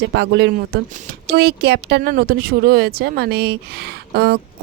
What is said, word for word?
পাগলের মতন। তো এই ক্যাবটা না নতুন শুরু হয়েছে, মানে